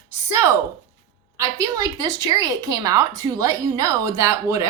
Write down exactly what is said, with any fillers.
So, I feel like this chariot came out to let you know that whatever